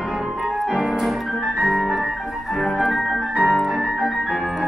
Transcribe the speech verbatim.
(no speech)